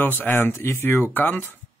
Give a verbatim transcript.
and if you can't